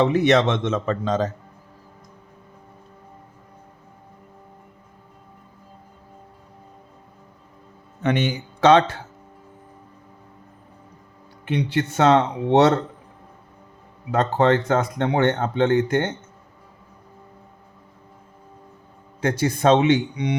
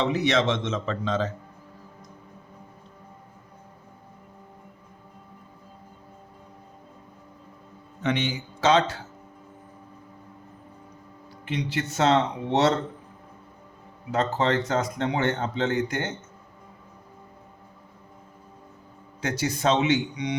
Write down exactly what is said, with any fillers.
सावली या बाजूला पडणार आहे. आणि काठ किंचितसा वर दाखवायचा असल्यामुळे आपल्याला इथे त्याची सावली